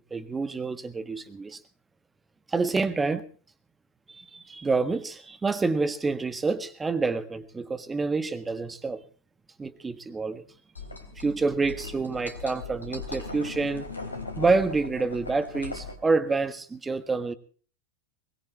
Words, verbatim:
play huge roles in reducing waste. At the same time, governments must invest in research and development because innovation doesn't stop, it keeps evolving. Future breakthrough might come from nuclear fusion, biodegradable batteries, or advanced geothermal